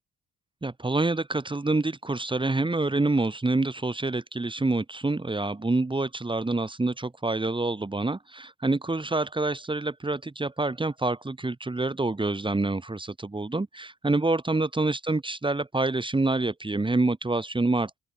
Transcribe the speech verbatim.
Ya, Polonya'da katıldığım dil kursları hem öğrenim olsun hem de sosyal etkileşim olsun, ya, bun bu açılardan aslında çok faydalı oldu bana. Hani, kurs arkadaşlarıyla pratik yaparken farklı kültürleri de o gözlemleme fırsatı buldum. Hani, bu ortamda tanıştığım kişilerle paylaşımlar yapayım, hem motivasyonumu